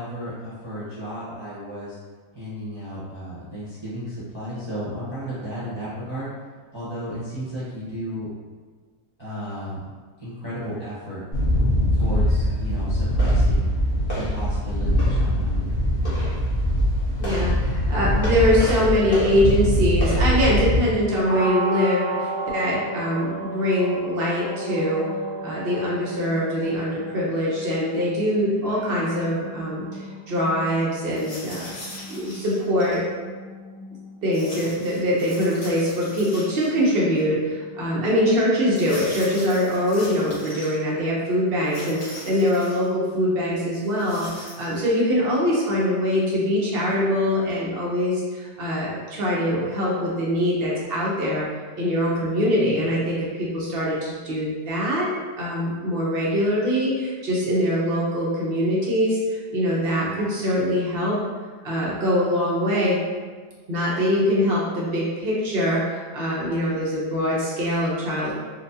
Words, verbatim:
For, uh, for a job, I was handing out uh, Thanksgiving supplies, so I'm proud of that in that regard. Although it seems like you do uh, incredible effort towards, you know, suppressing the possibility of hunger. Yeah, uh, there are so many agencies, again, dependent on where you live, that um, bring light to uh, the underserved or the underprivileged, and they do all kinds of um, drives and uh, support things that, that that they put in place for people to contribute. Um, I mean, churches do it. Churches are, are always known for doing that. They have food banks, and, and there are local food banks as well. Um, so you can always find a way to be charitable and always uh, try to help with the need that's out there in your own community. And I think if people started to do that um, more regularly, just in their local communities, you know, that could certainly help uh, go a long way. Not that you can help the big picture, um, you know, there's a broad scale of child